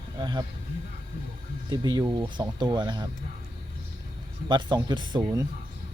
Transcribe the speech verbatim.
นะครับ ซี พี ยู สองตัวนะครับบัตร สองจุดศูนย์